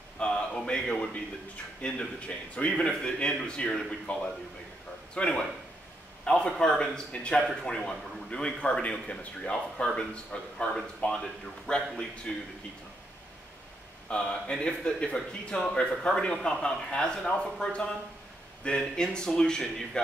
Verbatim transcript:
uh, omega would be the end of the chain. So even if the end was here, then we'd call that the omega carbon. So anyway, alpha carbons in chapter twenty-one, when we're doing carbonyl chemistry, alpha carbons are the carbons bonded directly to the ketone. Uh, and if, the, if a ketone or if a carbonyl compound has an alpha proton, then in solution you've got